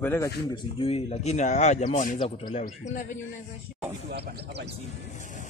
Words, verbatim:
Peleka chini sijui, lakini ah jamaa wanaweza kutolea ushindi. Kuna venye unaweza shika hapa hapa chini.